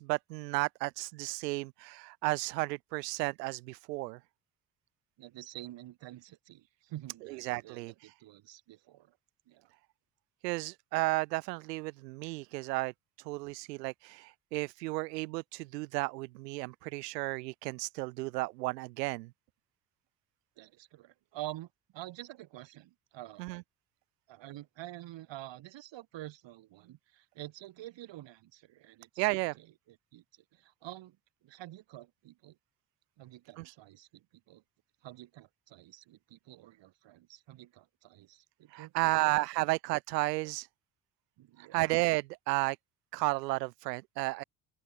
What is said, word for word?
but not as the same as one hundred percent as before. Not the same intensity that uh, Exactly. that it was before. Yeah. Because uh, definitely with me, because I totally see like if you were able to do that with me, I'm pretty sure you can still do that one again. That is correct. Um, uh, just like a question. Um, Hmm. I'm, I'm, uh, this is a personal one. It's okay if you don't answer, and it's Yeah, yeah. okay if you do. Um, have you caught people? Have you I'm cut s- ties with people? Have you cut ties with people or your friends? Have you cut ties with your friends? Uh, have I cut ties? I Yeah. did. I caught a lot of friends. Uh,